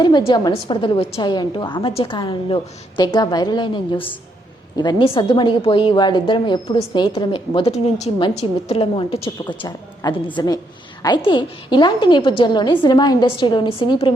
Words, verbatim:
ఇద్దరి మధ్య మనస్పర్ధలు వచ్చాయి అంటూ ఆ మధ్య కాలంలో తెగ వైరల్ అయిన న్యూస్. ఇవన్నీ సద్దుమణిగిపోయి వాళ్ళిద్దరం ఎప్పుడు స్నేహితులమే, మొదటి నుంచి మంచి మిత్రులము అంటూ చెప్పుకొచ్చారు. అది నిజమే. అయితే ఇలాంటి నేపథ్యంలోనే సినిమా ఇండస్ట్రీలోని సినీ